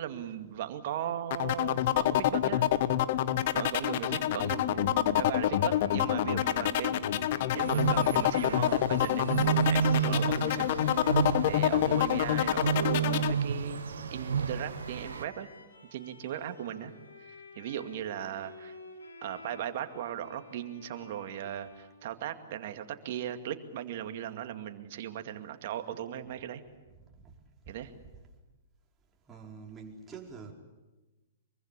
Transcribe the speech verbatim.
là vẫn có feedback nhá, vẫn có dùng để feedback và ra feedback, nhưng mà ví dụ như là cái cái người cần thì mình sử dụng nó phải dành để mình để Oppo a pê i mấy cái interact trên web á, trên trên web app của mình á, thì ví dụ như là uh, bypass qua đoạn login xong rồi uh, thao tác cái này thao tác kia, click bao nhiêu lần bao nhiêu lần đó là mình sử dụng Python để mình làm cho auto mấy mấy cái đấy, như thế. Ờ, mình trước giờ